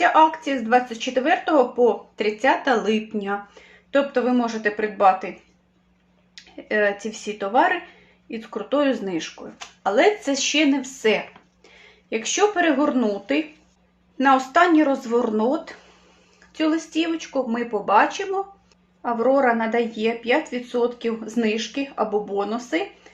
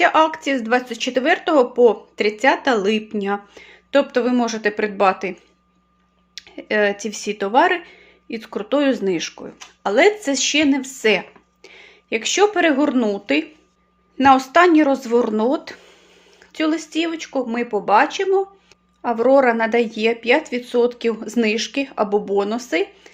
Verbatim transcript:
Є акції з двадцять четвертого по тридцяте липня. Тобто ви можете придбати ці всі товари із крутою знижкою. Але це ще не все. Якщо перегорнути на останній розгорнут цю листівочку, ми побачимо, Аврора надає п'ять відсотків знижки або бонуси